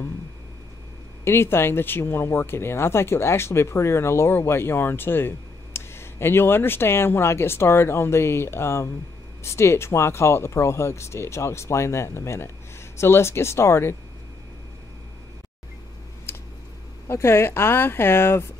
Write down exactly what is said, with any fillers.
anything that you want to work it in. I think it would actually be prettier in a lower weight yarn too. And you'll understand when I get started on the um, stitch why I call it the Pearl Hug stitch. I'll explain that in a minute. So let's get started. Okay, I have